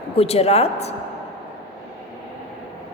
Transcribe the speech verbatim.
Gujarat,